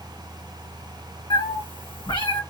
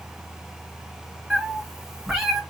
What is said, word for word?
Wow.